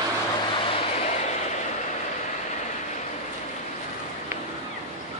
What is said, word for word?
(no speech)